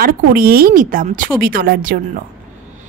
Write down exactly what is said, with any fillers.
আর করিয়েই নিতাম ছবি তোলার জন্য।